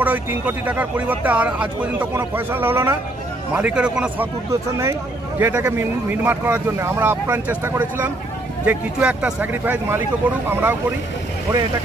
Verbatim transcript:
ওই তিন কোটি টাকার পরিবর্তে আর আজ পর্যন্ত কোনো ফয়সালা হলো না। মালিকেরও কোনো সৎ উদ্দেশ্য নেই যে এটাকে মিটমাট করার জন্য। আমরা আপ্রাণ চেষ্টা করেছিলাম যে কিছু একটা স্যাক্রিফাইস মালিকও করুক, আমরাও করি, করে এটাকে